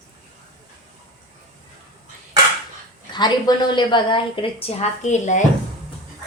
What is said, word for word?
खारी बनवले बघा. इकडे चहा केलाय.